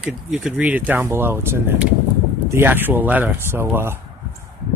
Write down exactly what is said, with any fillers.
You could, you could read it down below. It's in there, the actual letter. So uh,